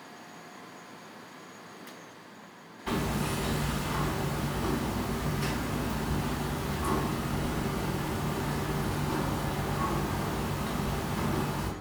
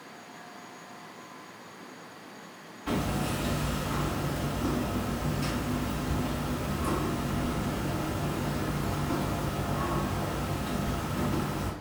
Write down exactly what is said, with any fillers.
(no speech)